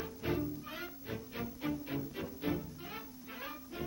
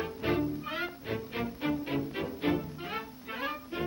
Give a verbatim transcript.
(no speech)